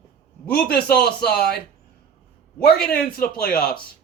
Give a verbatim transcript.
Move this all aside. We're getting into the playoffs.